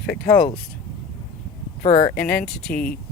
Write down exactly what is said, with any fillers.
perfect host for an entity